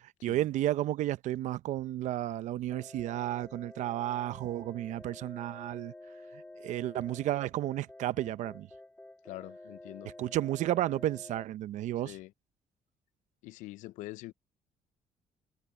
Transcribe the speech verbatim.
Y hoy en día como que ya estoy más con la, la universidad, con el trabajo, con mi vida personal. Eh, la música es como un escape ya para mí. Claro, entiendo. Escucho música para no pensar, ¿entendés? ¿Y vos? Sí. Y sí, se puede decir